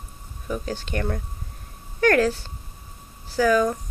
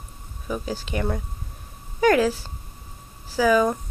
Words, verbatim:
Focus camera. There it is. So